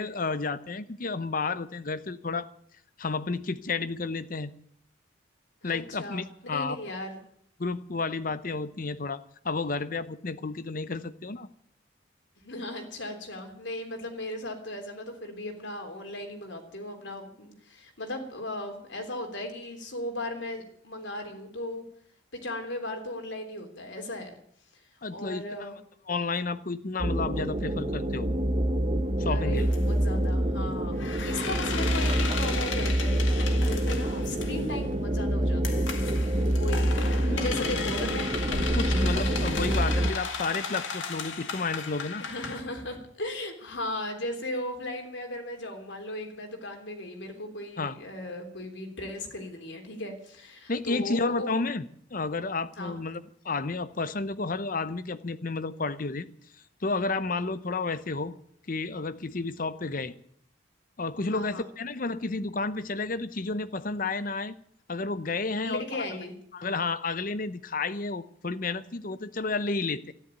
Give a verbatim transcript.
अ, जाते हैं क्योंकि हम बाहर होते हैं घर से थोड़ा हम अपनी चिट-चैट भी कर लेते हैं। लाइक अच्छा, अपनी नहीं हाँ, यार। ग्रुप वाली बातें होती हैं थोड़ा। अब वो घर पे आप उतने खुल के तो नहीं कर सकते हो ना। अच्छा अच्छा, नहीं मतलब मेरे साथ तो ऐसा, मैं तो फिर भी अपना ऑनलाइन ही मंगाती हूँ अपना। मतलब अ, ऐसा होता है कि सौ बार मैं मंगा रही हूँ तो पचानवे बार तो ऑनलाइन ही होता है, ऐसा है। मतलब और इतना अ, मतलब ऑनलाइन आपको इतना मतलब आप ज़्यादा प्रेफ़र करते हो शॉपिंग के अरे लिए? बहुत ज़्यादा, हाँ। इसका सिर्फ यही प्रॉब्लम होती है कि उसमें ना स्क्रीन टाइम बहुत ज़्यादा हो जाता है। वही, जैसे देखो अगर मैं कुछ मतलब अब वही बात है फिर आप सारे प्लस प्लस लोगे, कुछ तो माइनस लोगे ना। हाँ, जैसे ऑफलाइन में अगर मैं जाऊँ, मान लो एक मैं दुकान में गई, मेरे को कोई हाँ। अ, कोई भी ड्रेस खरीदनी है, ठीक है। नहीं, तो एक चीज़ और बताऊँ मैं, अगर आप हाँ मतलब आदमी अब पर्सन देखो हर आदमी की अपनी अपनी मतलब क्वालिटी होती है। तो अगर आप मान लो थोड़ा वैसे हो कि अगर किसी भी शॉप पे गए और कुछ हाँ लोग ऐसे हाँ, होते हैं ना कि मतलब किसी दुकान पे चले गए तो चीज़ें उन्हें पसंद आए ना आए, अगर वो गए हैं और लेके अगले आएंगे। अगले हाँ अगले ने दिखाई है वो थोड़ी मेहनत की तो वो तो चलो यार ले ही लेते हैं।